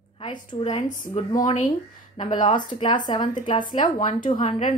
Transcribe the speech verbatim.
Hi students, good morning. நம்ம last class seventh classல one to one hundred